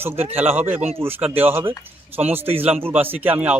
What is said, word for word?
দর্শকদের খেলা হবে এবং পুরস্কার দেওয়া হবে। সমস্ত ইসলামপুরবাসীকে আমি